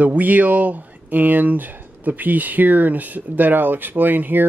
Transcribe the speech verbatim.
the wheel and the piece here and that I'll explain here.